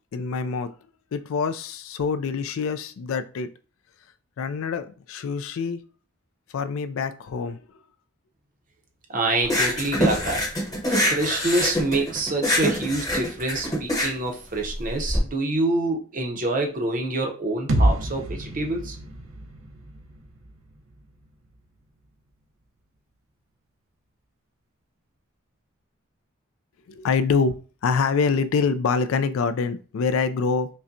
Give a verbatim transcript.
in my mouth. It was so delicious that it ruined sushi for me back home. I totally got that. Freshness makes such a huge difference. Speaking of freshness, do you enjoy growing your own herbs or vegetables? I do. I have a little balcony garden where I grow